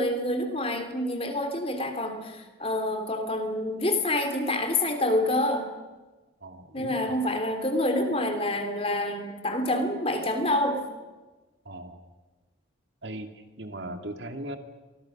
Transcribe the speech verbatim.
người, người nước ngoài nhìn vậy thôi, chứ người ta còn uh, còn còn viết sai chính tả, viết sai từ cơ. Ờ, Nên là không phải là cứ người nước ngoài là là tám chấm bảy chấm đâu. ờ. Ê, nhưng mà tôi thấy á,